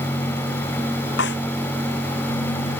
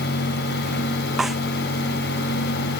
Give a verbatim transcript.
(no speech)